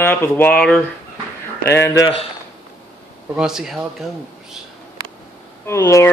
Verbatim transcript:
Up with water, and uh, we're going to see how it goes. Oh Lord.